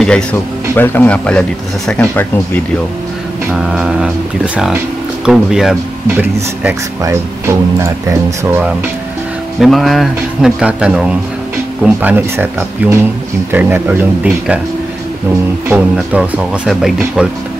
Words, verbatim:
Hey guys, so welcome nga pala dito sa second part ng video uh, dito sa Cobia Breeze X five phone natin. So um, may mga nagtatanong kung paano i-set up yung internet or yung data ng phone na to. So kasi by default